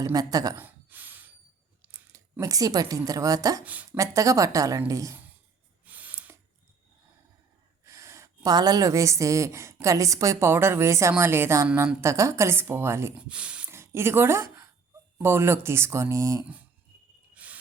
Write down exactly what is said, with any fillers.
మెత్తగా మిక్సీ పట్టిన తర్వాత మెత్తగా పట్టాలండి. పాలల్లో వేస్తే కలిసిపోయి పౌడర్ వేసామా లేదా అన్నంతగా కలిసిపోవాలి. ఇది కూడా బౌల్లోకి తీసుకొని